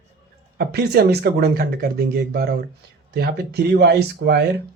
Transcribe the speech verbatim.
अब फिर से हम इसका गुणनखंड कर देंगे एक बार और, तो यहाँ पे थ्री वाई स्क्वायर